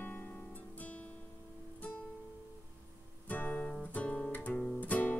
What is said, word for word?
(no speech)